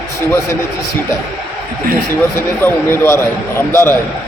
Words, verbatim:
शिवसेनेची सीट आहे, तिथे शिवसेनेचा उमेदवार आहे, आमदार आहे.